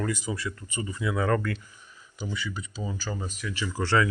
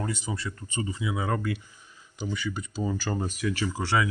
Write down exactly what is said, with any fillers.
Listwą się tu cudów nie narobi. To musi być połączone z cięciem korzeni.